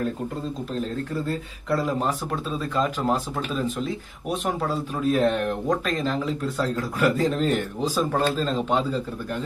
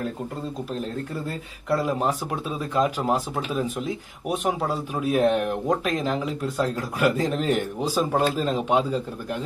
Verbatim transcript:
கொட்டுறது, குப்பைகளை எரிக்கிறது, கடலை மாசுபடுத்துறது, காற்றை மாசுபடுத்துறதுன்னு சொல்லி ஓசோன் படலத்தினுடைய ஓட்டையை நாங்களே பெருசாகி கிடக்கூடாது. எனவே ஓசோன் படலத்தை நாங்கள் பாதுகாக்கிறதுக்காக